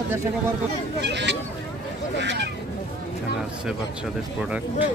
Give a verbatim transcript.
এখানে আছে বাচ্চাদের প্রোডাক্ট।